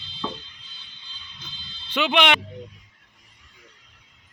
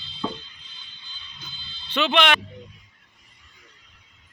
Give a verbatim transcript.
Super.